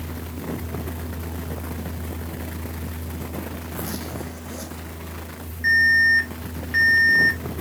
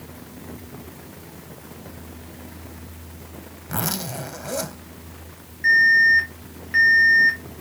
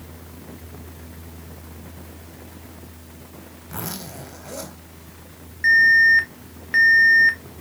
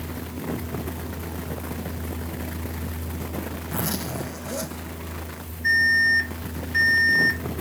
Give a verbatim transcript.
(no speech)